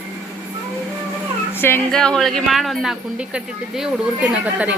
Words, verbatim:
ಶೇಂಗಾ ಹೋಳಿಗೆ ಮಾಡಿ ಒಂದು ನಾಲ್ಕು ಉಂಡಿ ಕಟ್ಟಿಟ್ಟಿದ್ವಿ. ಹುಡುಗರು ತಿನ್ನಕತ್ತಾರ.